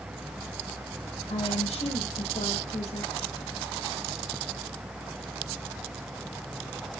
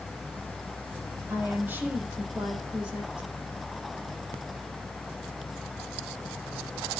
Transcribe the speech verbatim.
I am she, replied Croesus.